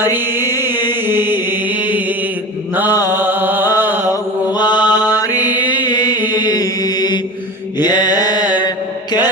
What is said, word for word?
نواري يا